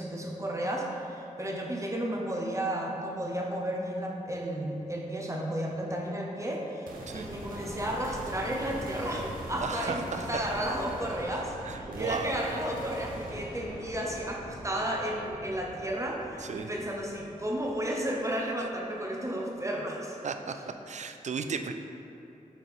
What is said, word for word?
de sus correas, pero yo pensé que no me podía, no podía mover bien la, el, el pie, o sea, no podía plantar bien el pie, y me comencé a arrastrar en la tierra hasta, hasta agarrar las dos correas, y la que agarré las dos correas porque tendía así acostada en, en la tierra, sí. Pensando así, ¿cómo voy a hacer para levantarme con estos dos perros? Tuviste